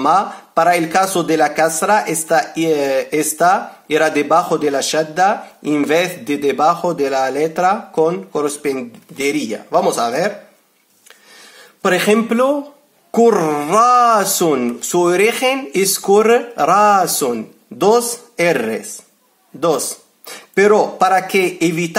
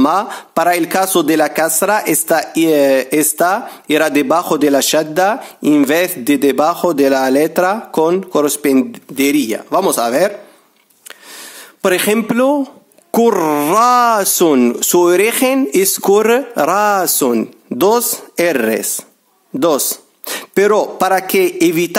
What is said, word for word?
Para el caso de la kasra, esta, eh, esta era debajo de la shadda en vez de debajo de la letra con correspondería. Vamos a ver. Por ejemplo, kurrasun. Su origen es kurrasun. Dos R's. Dos. Pero para que evitar